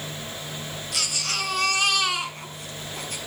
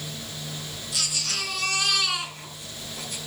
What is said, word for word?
(no speech)